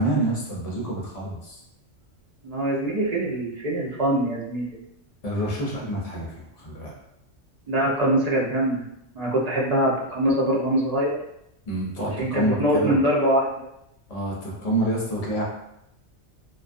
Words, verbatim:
كمان يا اسطى البازوكه بتخلص. ما هو يا زميلي فين فين الفن يا زميلي؟ الرشاش اجمد حاجه فيهم خلي بالك. لا القناصه كانت جامده، انا كنت احبها القناصه برضه وانا صغير. امم تقعد عشان كانت تتكمر بتنط كده. من ضربه واحده. اه تتكمر يا اسطى وتلاقيها